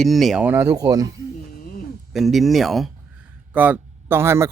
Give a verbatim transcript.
ดินเหนียวนะทุกคนเป็นดินเหนียวก็ต้องให้มา